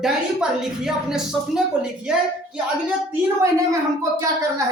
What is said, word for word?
Diary पर लिखिए, अपने सपने को लिखिए कि अगले तीन महीने में हमको क्या करना है।